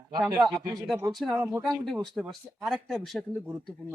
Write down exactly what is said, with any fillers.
আমরা আপনি যেটা বলছেন আমরা মোটামুটি বুঝতে পারছি। আরেকটা বিষয় কিন্তু গুরুত্বপূর্ণ